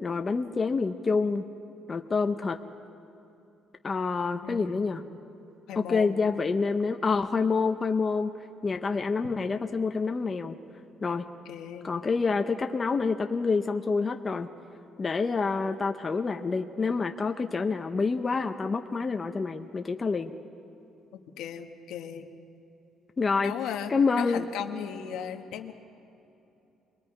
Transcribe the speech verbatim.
Nồi bánh tráng miền Trung, nồi tôm thịt, ờ, cái gì nữa nhỉ? Khoai Ok, môn. gia vị nêm nếm. Ờ, khoai môn, khoai môn. Nhà tao thì ăn nấm mèo, chắc tao sẽ mua thêm nấm mèo. Rồi, Ok. còn cái ờ, cái cách nấu nữa thì tao cũng ghi xong xuôi hết rồi. Để ờ, tao thử làm đi. Nếu mà có cái chỗ nào bí quá là tao bóc máy tao gọi cho mày, mày chỉ tao liền. Ok. Ok. Rồi, Nấu ờ, cảm nấu ơn. thành công thì ờ, đem